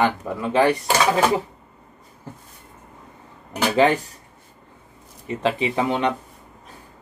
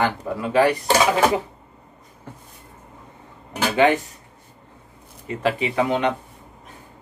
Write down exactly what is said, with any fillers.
Ano guys? Aray ko. Ano guys? Kita-kita muna